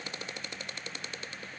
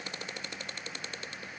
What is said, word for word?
(no speech)